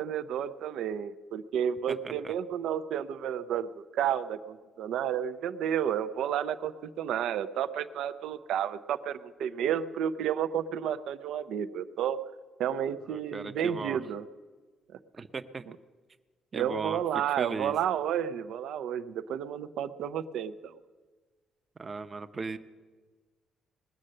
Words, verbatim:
vendedor também, porque você mesmo não sendo vendedor do carro, da concessionária, me vendeu. Eu vou lá na concessionária, eu sou apaixonado pelo carro, eu só perguntei mesmo porque eu queria uma confirmação de um amigo. Eu sou realmente cara, vendido. Eu bom, vou lá, eu vou lá hoje, vou lá hoje. Depois eu mando foto pra você, então. Ah, mano, pois